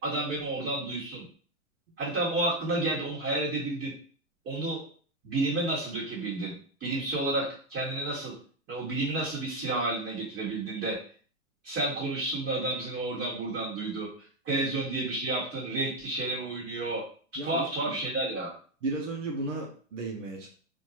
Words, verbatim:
Adam beni oradan duysun. Hatta bu aklına geldi, onu hayal edebildin. Onu bilime nasıl dökebildin? Bilimsel olarak kendine nasıl, o bilimi nasıl bir silah haline getirebildin de sen konuştun da adam seni oradan buradan duydu. Televizyon diye bir şey yaptın, renkli şeyler oynuyor. Ya, tuhaf tuhaf şeyler ya. Biraz önce buna değinmeye